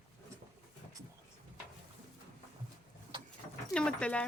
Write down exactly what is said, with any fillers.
Не мотиляй.